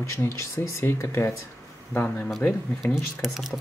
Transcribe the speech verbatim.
Ручные часы Сейка пять. Данная модель механическая с автоподъемником.